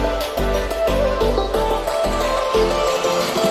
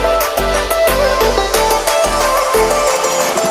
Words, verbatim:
(no speech)